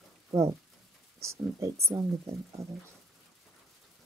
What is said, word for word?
Well, some takes longer than others.